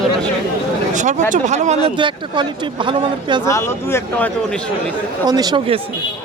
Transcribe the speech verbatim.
সর্বোচ্চ ভালো মানের দু একটা কোয়ালিটি ভালো মানের পেঁয়াজ ভালো দু একটা হয়তো উনিশশো উনিশশো গেছে।